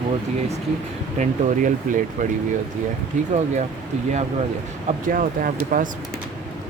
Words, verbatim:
होती है इसकी टेंटोरियल प्लेट पड़ी हुई होती है। ठीक हो गया, तो ये आपके पास। अब क्या होता है, आपके पास